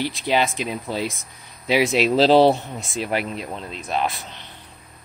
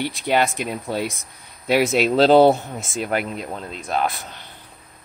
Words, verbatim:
each gasket in place, there's a little, let me see if I can get one of these off.